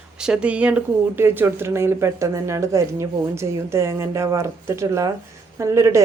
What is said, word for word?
പക്ഷെ തീയണ്ട് കൂട്ടി വെച്ച് കൊടുത്തിട്ടുണ്ടെങ്കിൽ പെട്ടെന്ന് തന്നെയാണ് കരിഞ്ഞു പോവുകയും ചെയ്യും. തേങ്ങൻ്റെ വറുത്തിട്ടുള്ള നല്ലൊരു